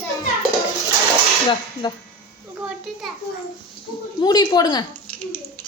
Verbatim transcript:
முடி போடுங்க.